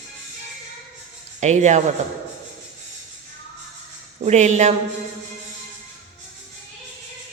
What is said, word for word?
ഐരാവതം. ഇവിടെയെല്ലാം